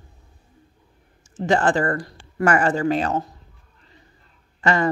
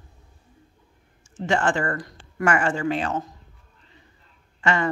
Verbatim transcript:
the other, my other mail. Um,